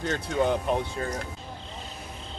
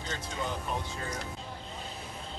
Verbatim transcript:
Here to uh, College Area.